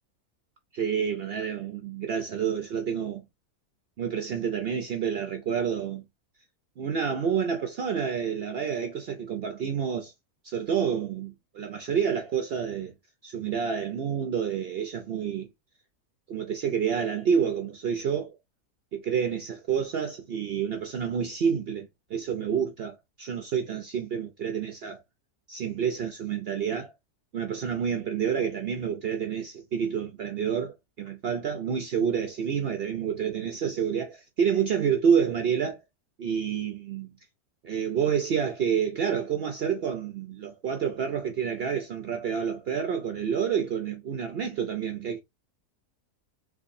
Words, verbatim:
Sí, mandale un gran saludo. Yo la tengo muy presente también y siempre la recuerdo. Una muy buena persona, eh, la verdad que hay cosas que compartimos, sobre todo la mayoría de las cosas de su mirada del mundo, de ella es muy, como te decía, criada a la antigua, como soy yo, que cree en esas cosas y una persona muy simple, eso me gusta. Yo no soy tan simple, me gustaría tener esa simpleza en su mentalidad. Una persona muy emprendedora que también me gustaría tener ese espíritu emprendedor que me falta, muy segura de sí misma, que también me gustaría tener esa seguridad. Tiene muchas virtudes, Mariela, y eh, vos decías que, claro, ¿cómo hacer con los cuatro perros que tiene acá, que son rápidos los perros, con el loro y con un Ernesto también, que hay